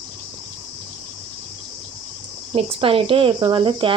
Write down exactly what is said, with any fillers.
mix பண்ணிவிட்டு இப்போ வந்து தே